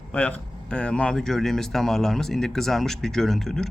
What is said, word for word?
Bayaq e, mavi gördüğümüz damarlarımız indi kızarmış bir görüntüdür.